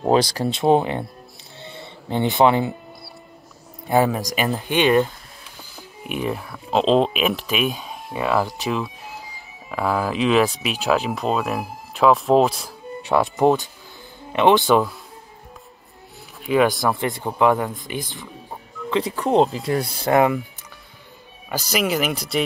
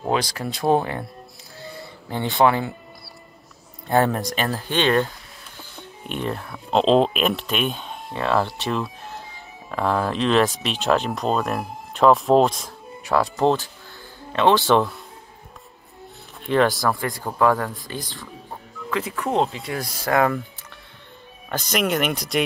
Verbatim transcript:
voice control and many funny elements. And here, here are all empty. Here are two uh, U S B charging port and twelve volt charge port, and also here are some physical buttons. It's pretty cool because um, I think in today's